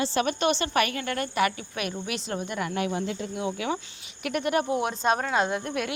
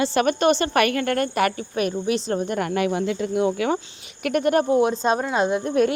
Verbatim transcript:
Seven thousand five hundred and thirty five ருபீஸில் வந்து run ஆகி வந்துட்டுருங்க. ஓகேவா, கிட்டத்தட்ட அப்போ ஒரு சவரன், அதாவது வெறும்